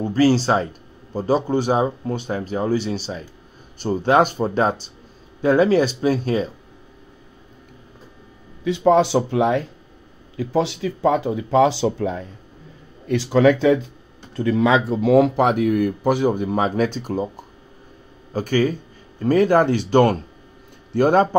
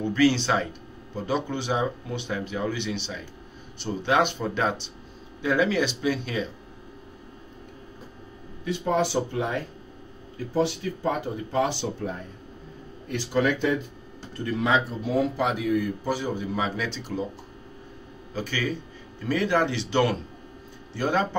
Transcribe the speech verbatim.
will be inside, but door closer most times they're always inside. So that's for that. Then let me explain here. This power supply, the positive part of the power supply, is connected to the mag one part, the positive of the magnetic lock. Okay, the minute that is done, the other part